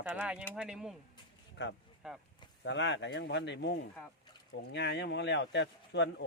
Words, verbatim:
ศาลายังพันในมุ่งครับครับศาลาก็ยังพันในมุ่งครับองค์ย่ายังมองแล้วแต่ส่วน